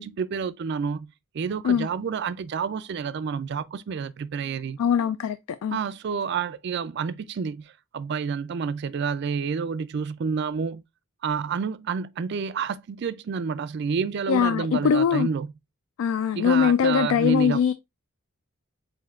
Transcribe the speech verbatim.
Prepare అవుతున్నాను. ఏదో ఒక హ్మ్. జాబ్ గూడా అంటే జాబ్ వస్తేనే గదా! మనం జాబ్ కోసమే గదా! ప్రిపేర్ అయ్యేది. అవునవును. కరెక్ట్. హ్మ్. ఆ! సో, ఆహ్, ఇగ అనిపిచ్చింది. అబ్బా! ఇదంతా మనకు సెట్ కాదులే. ఏదో ఒకటి చూసుకుందాము. ఆహ్, అను అన్ అంటే ఆ స్థితి వచ్చిందనమాట. అసలు ఏం చేయాలో గూడా యాహ్! అర్థం కాలేదు ఇప్పుడు ఆ టైంలో. ఆ! ఇక నువ్వు మెంటల్‌గా ఆహ్, డ్రైన్ నేనిగ అయ్యి